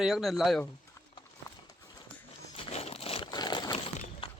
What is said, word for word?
એક ને લાયો